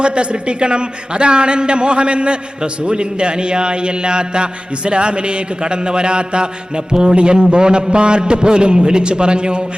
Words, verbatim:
സമൂഹത്തെ സൃഷ്ടിക്കണം, അതാണ് എൻ്റെ മോഹമെന്ന് റസൂലിന്റെ അനുയായിയല്ലാത്ത, ഇസ്ലാമിലേക്ക് കടന്നു വരാത്ത നെപ്പോളിയൻ ബോണപ്പാർട്ട് പോലും വിളിച്ചു പറഞ്ഞു.